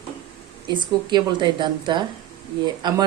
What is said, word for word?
इसको क्या बोलता है डंटा, ये अमर